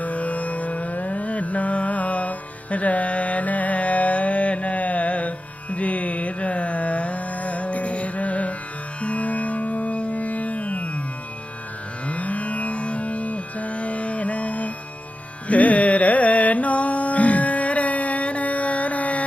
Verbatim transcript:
ना रैन री रे तेरे